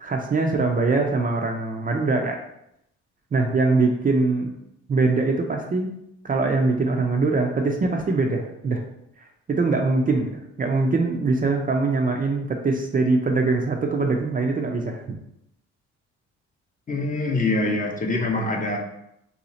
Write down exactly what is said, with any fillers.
khasnya Surabaya sama orang Madura kan. Nah yang bikin beda itu pasti, kalau yang bikin orang Madura petisnya pasti beda. Udah, itu nggak mungkin, nggak mungkin bisa kamu nyamain petis dari pedagang satu ke pedagang lain, itu nggak bisa. Hmm, iya iya. Jadi memang ada